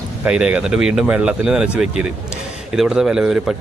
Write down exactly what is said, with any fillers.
കൈരേഖ. എന്നിട്ട് വീണ്ടും വെള്ളത്തിൽ നനച്ച് വെക്കരുത്. ഇതിവിടുത്തെ വില ഒരു